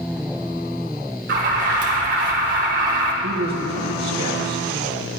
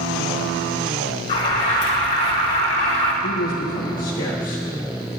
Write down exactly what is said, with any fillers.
He was becoming scarce.